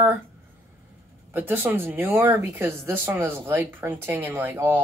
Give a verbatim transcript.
but this one's newer because this one is leg printing and like all